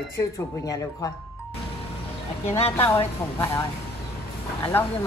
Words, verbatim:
ชื่อชูปุญญาลูกค่ะกินหน้าเต้าให้ถุงไปเลยอ่ะลองดู